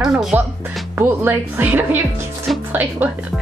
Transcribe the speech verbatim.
I don't know what bootleg Play-Doh you used to play with.